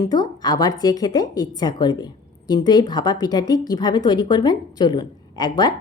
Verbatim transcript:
কিন্তু আবার চেয়ে খেতে ইচ্ছা করবে। কিন্তু এই ভাপা পিঠাটি কিভাবে তৈরি করবেন চলুন একবার